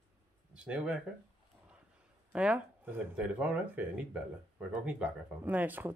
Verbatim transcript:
Sneeuwwekker? Nou ja? Dan heb ik de telefoon uit, kun je niet bellen. Daar word ik ook niet wakker van. Nee, is goed.